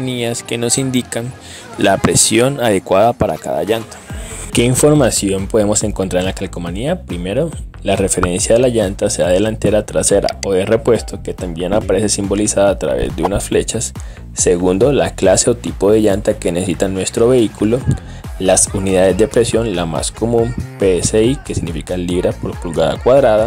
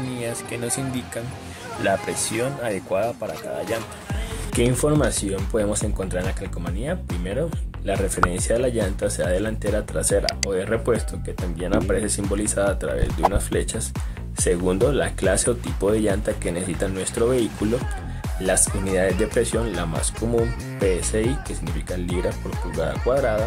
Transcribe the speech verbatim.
líneas que nos indican la presión adecuada para cada llanta. ¿Qué información podemos encontrar en la calcomanía? Primero, la referencia de la llanta, sea delantera, trasera o de repuesto, que también aparece simbolizada a través de unas flechas. Segundo, la clase o tipo de llanta que necesita nuestro vehículo. Las unidades de presión, la más común, P S I, que significa libra por pulgada cuadrada.